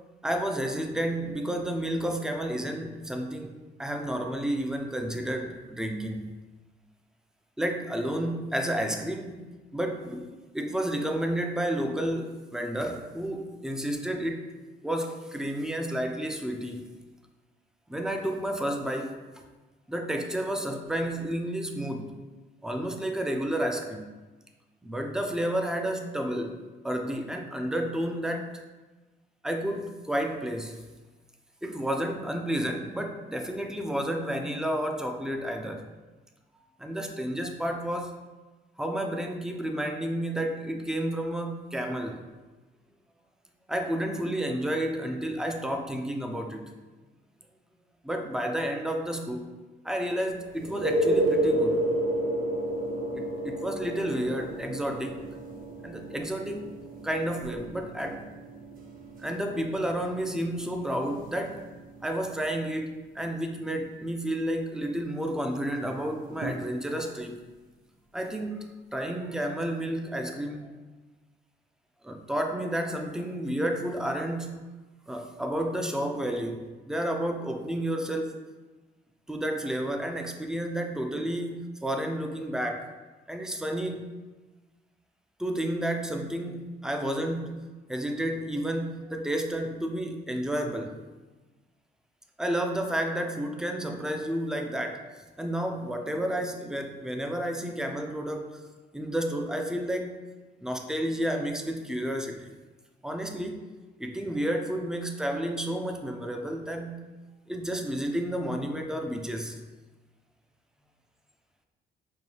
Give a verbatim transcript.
I was hesitant because the milk of camel isn't something I have normally even considered drinking, let alone as an ice cream. But it was recommended by a local vendor who insisted it was creamy and slightly sweety. When I took my first bite, the texture was surprisingly smooth, almost like a regular ice cream. But the flavor had a stubble, earthy, and undertone that I could quite place. It wasn't unpleasant, but definitely wasn't vanilla or chocolate either. And the strangest part was how my brain keep reminding me that it came from a camel. I couldn't fully enjoy it until I stopped thinking about it. But by the end of the scoop, I realized it was actually pretty good. It, it was little weird, exotic, and the exotic kind of way. But at and the people around me seemed so proud that I was trying it, and which made me feel like a little more confident about my adventurous trip. I think trying camel milk ice cream uh, taught me that something weird food aren't uh, about the shock value. They are about opening yourself to that flavor and experience that totally foreign looking back. And it's funny to think that something I wasn't hesitant even the taste turned to be enjoyable. I love the fact that food can surprise you like that. And now whatever I see, when- whenever I see camel product in the store, I feel like nostalgia mixed with curiosity. Honestly, eating weird food makes traveling so much memorable that it's just visiting the monument or beaches.